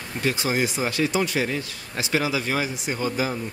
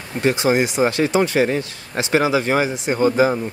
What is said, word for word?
um percussionista, eu achei tão diferente. Esperando aviões, você rodando.